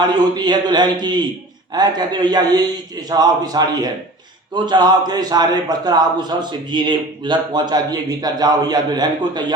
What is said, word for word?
साड़ी होती है दुल्हन की, कहते भैया ये चढ़ाव की साड़ी है। तो चढ़ाव के सारे वस्त्र आभूषण शिव जी ने उधर पहुंचा दिए, भीतर जाओ भैया दुल्हन को तैयार